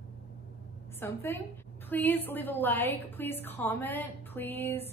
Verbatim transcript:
something. Please leave a like, please comment, please